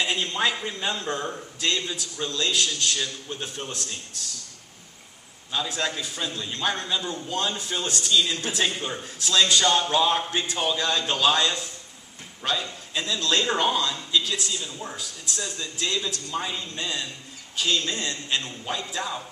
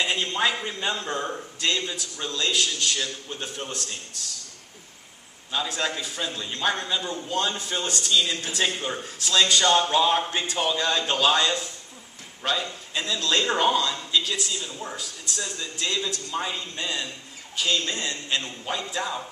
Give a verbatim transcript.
And you might remember David's relationship with the Philistines. Not exactly friendly. You might remember one Philistine in particular. Slingshot, rock, big tall guy, Goliath. Right? And then later on, it gets even worse. It says that David's mighty men came in and wiped out